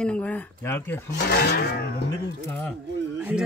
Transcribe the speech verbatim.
하는 거야. 얇게 한 번에 못 밀으니까.